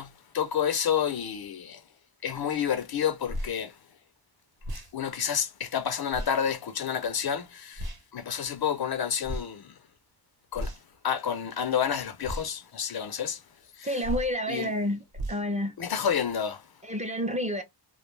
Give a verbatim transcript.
toco eso y es muy divertido porque uno quizás está pasando una tarde escuchando una canción. Me pasó hace poco con una canción con, ah, con Ando Ganas de Los Piojos, no sé si la conoces. Sí, las voy a ir a ver y ahora. Me estás jodiendo. Eh, pero en River.